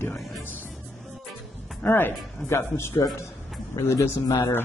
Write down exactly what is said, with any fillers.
doing this. All right, I've got them stripped. Really doesn't matter